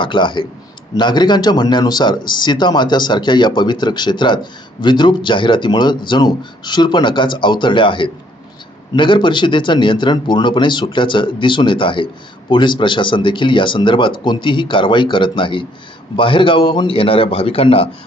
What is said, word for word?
टाकला आहे। नागरिकांच्या म्हणण्यानुसार सीतामात्यासारख्या या पवित्र क्षेत्रात विद्रूप जाहिरातीमुळे जणू शूर्पणखाच अवतरल्या आहेत। नगर परिषदेचं नियंत्रण पूर्णपणे सुटल्याचं दिसून येत आहे। पोलीस प्रशासन देखील या संदर्भात कोणतीही कारवाई करत नाही। बाहेरगावाहून येणाऱ्या भाविकांना